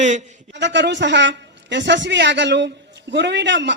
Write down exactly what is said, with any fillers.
ಸಾಧಕರು ಸಹ ಯಶಸ್ವಿಯಾಗಲು ಗುರುವಿನ